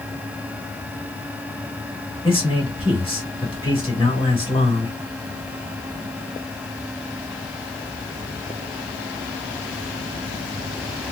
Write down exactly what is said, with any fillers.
This made peace, but the peace did not last long.